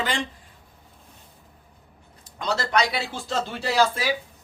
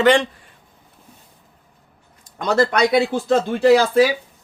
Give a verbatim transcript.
আমাদের পাইকারি খুচরা দুইটাই আছে।